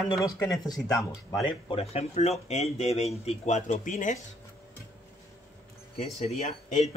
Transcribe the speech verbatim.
los que necesitamos, ¿vale? Por ejemplo, el de veinticuatro pines, que sería el